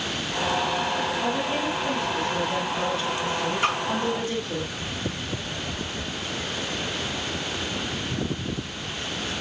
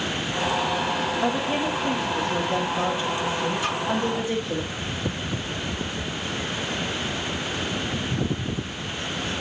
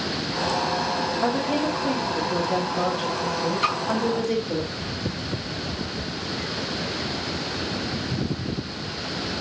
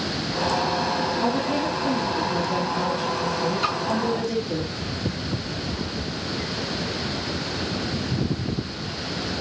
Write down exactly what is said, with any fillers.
Other famous instances of architecture can be ridiculous.